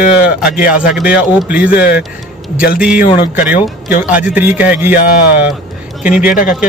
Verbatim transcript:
ਅੱਗੇ ਆ ਸਕਦੇ ਆ ਉਹ ਪਲੀਜ਼ ਜਲਦੀ ਹੁਣ ਕਰਿਓ, ਕਿਉਂਕਿ ਅੱਜ ਤਰੀਕ ਹੈਗੀ ਆ, ਕਿੰਨੀ ਡੇਟ ਹੈ ਕਾਕੇ?